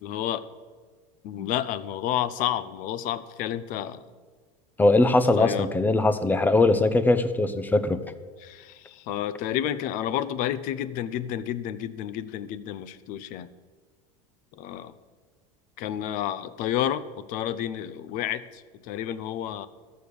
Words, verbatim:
اللي هو لا، الموضوع صعب، الموضوع صعب، تخيل انت هو ايه اللي حصل اصلا؟ كان طيار. ايه اللي حصل اللي يحرقه لي؟ أصل أنا كده كده شفته بس مش فاكره. آه، تقريبا كان انا برضو بقالي كتير جدا جدا جدا جدا جدا جدا ما شفتوش يعني. آه، كان آه، طيارة، والطيارة دي ن- وقعت، وتقريبا هو